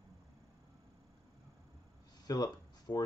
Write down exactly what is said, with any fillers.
Philip